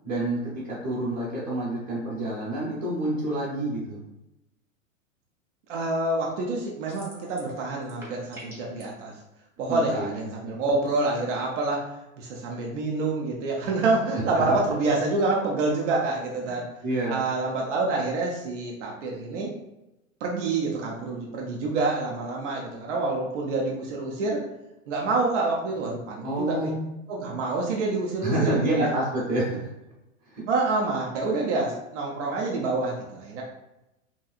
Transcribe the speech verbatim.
Dan ketika turun lagi atau melanjutkan perjalanan itu muncul lagi gitu? Eee, waktu itu sih memang kita bertahan hampir satu jam di atas pohon ya, ada Oke. yang sambil ngobrol, akhirnya apalah, bisa sambil minum gitu ya, karena lama-lama terbiasa juga kan, pegel juga Kak, gitu kan. Iya. Eee, lambat laun akhirnya si tapir ini pergi gitu, kabur pergi juga lama-lama gitu, karena walaupun dia diusir-usir, nggak mau Kak waktu itu. Waduh panik juga nih, Oh. kok nggak mau sih dia diusir-usir Dia gitu nggak kan. takut ya? Heeh, mah ya udah dia nongkrong aja di bawah gitu akhirnya